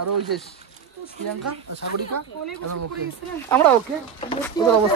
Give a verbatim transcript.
আর ওই যে প্রিয়াঙ্কা, সাগরিকা এবং ওকে, আমরা ওকে।